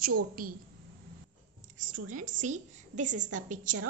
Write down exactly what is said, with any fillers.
choti. Students, see, this is the picture